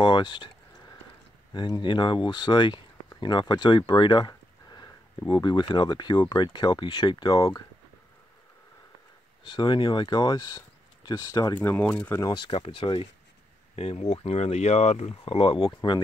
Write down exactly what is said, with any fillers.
and you know, we'll see. You know, if I do breed her, it will be with another purebred Kelpie sheepdog. So anyway guys, just starting the morning with a nice cup of tea and walking around the yard. I like walking around the